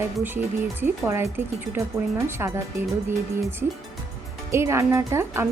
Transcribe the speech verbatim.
বসিয়ে দিয়েছি, কড়াইতে কিছুটা পরিমাণ সাদা তেলও দিয়ে দিয়েছি। এই রান্নাটা আমি